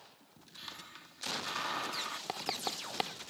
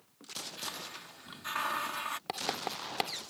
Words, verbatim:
(no speech)